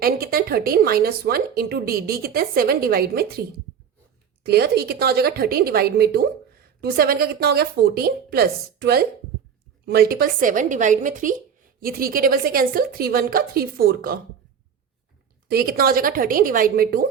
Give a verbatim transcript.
N कितना है thirteen minus one into D, D कितना है सेवन डिवाइड में थ्री। क्लियर? तो ये कितना हो जाएगा थर्टीन डिवाइड में टू, टू सेवन का कितना हो गया fourteen plus twelve multiple seven divide में थ्री, ये थ्री के टेबल से कैंसिल, थ्री वन का थ्री फोर का, तो ये कितना हो जाएगा थर्टीन डिवाइड में टू